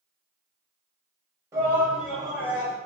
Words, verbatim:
(no speech)